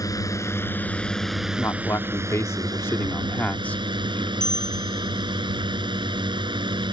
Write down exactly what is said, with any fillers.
not blackened faces or sitting on hats.